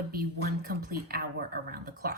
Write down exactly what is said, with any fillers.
be one complete hour around the clock.